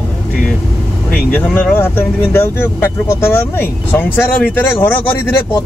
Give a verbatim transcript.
ଗୋଟେ ଇଞ୍ଜେକ୍ସନ ହାତ ଏମିତି ପିନ୍ଧା ହଉଛି ପାଟିରୁ କଥା ବାହାରୁ ନାହିଁ। ସଂସାର ଭିତରେ ଘର କରିଥିଲେ